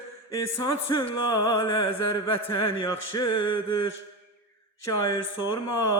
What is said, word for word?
İnsan üçün laləzər vətən yaxşıdır. Şair sorma